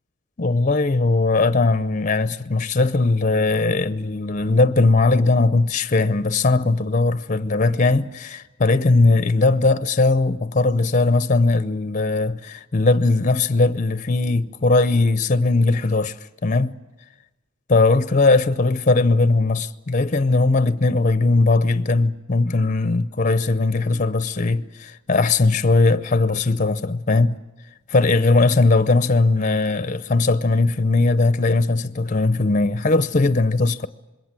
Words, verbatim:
والله هو أنا يعني ساعة ما اشتريت ال- اللاب بالمعالج ده أنا ما كنتش فاهم، بس أنا كنت بدور في اللابات يعني. فلقيت إن اللاب ده سعره مقارب لسعر مثلا ال- اللاب، نفس اللاب اللي فيه كوراي سبعة جيل حداشر. تمام. فقلت بقى أشوف طب إيه الفرق ما بينهم. مثلا لقيت إن هما الاتنين قريبين من بعض جدا. ممكن كوراي سبعة جيل حداشر بس إيه، أحسن شوية بحاجة بسيطة مثلا، فاهم؟ فرق غير مثلا لو ده مثلا خمسة وتمانين في المية، ده هتلاقي مثلا ستة وتمانين في المية، حاجة بسيطة جدا اللي تذكر.